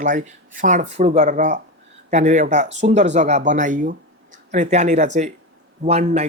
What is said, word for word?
लाई फाँडफुँड गरेर त्यहाँनिर एउटा सुन्दर जग्गा बनाइयो अनि त्यहाँनिर चाहिँ वान नाइट